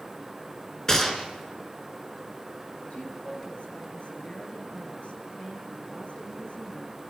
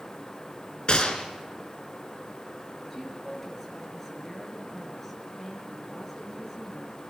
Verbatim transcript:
Two photos of this American house made from Boston Museum